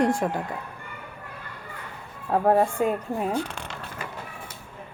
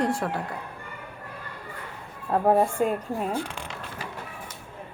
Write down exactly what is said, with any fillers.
তিনশো টাকা। আবার আছে এখানে